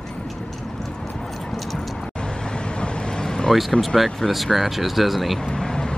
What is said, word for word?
Always comes back for the scratches, doesn't he?